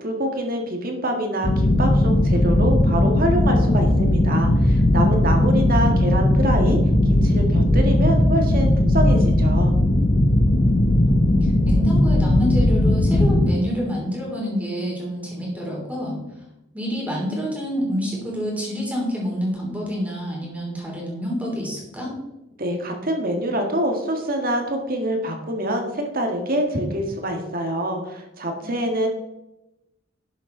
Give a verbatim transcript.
불고기는 비빔밥이나 김밥 속 재료로 바로 활용할 수가 있습니다. 남은 나물이나 계란 프라이, 김치를 곁들이면 훨씬 풍성해지죠. 냉장고에 남은 재료로 새로운 메뉴를 만들어 보는 게 좀 재밌더라고. 미리 만들어둔 음식으로 질리지 않게 먹는 방법이나 아니면 다른 응용법이 있을까? 네, 같은 메뉴라도 소스나 토핑을 바꾸면 색다르게 즐길 수가 있어요. 잡채에는